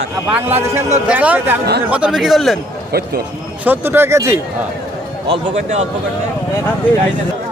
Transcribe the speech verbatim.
বাংলাদেশের লোক কত বিক্রি করলেন? সত্তর সত্তর টাকা কেজি। অল্প করে অল্প করে